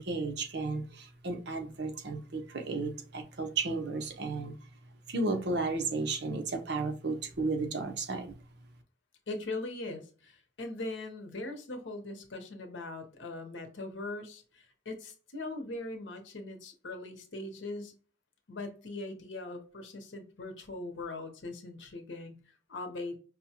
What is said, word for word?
engage can inadvertently create echo chambers and fuel polarization. It's a powerful tool with the dark side. It really is. And then there's the whole discussion about uh, metaverse. It's still very much in its early stages, but the idea of persistent virtual worlds is intriguing, albeit